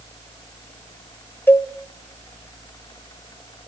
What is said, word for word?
(no speech)